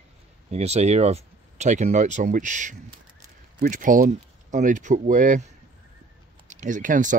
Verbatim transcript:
You can see here I've taken notes on which which pollen I need to put where, as it can start